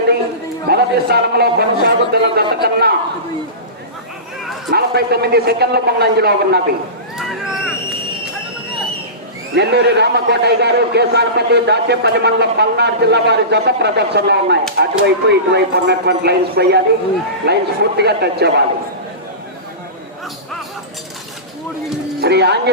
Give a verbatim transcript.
మొదటి స్థానంలో కొనసాగుతున్న జత కన్నా నలభై తొమ్మిది సెకండ్ల ముందంజలో ఉన్నది. నెల్లూరి రామకోటయ్య గారు, కేసానపతి, దాచేపల్లి మండలం, పల్నాడు జిల్లా వారి జత ప్రదర్శనలో ఉన్నాయి. అటువైపు ఇటువైపు ఉన్నటువంటి లైన్స్ పోయాలి, లైన్స్ పూర్తిగా టచ్ అవ్వాలి. శ్రీ ఆంజనేయ